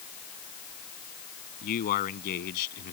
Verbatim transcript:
You are engaged in a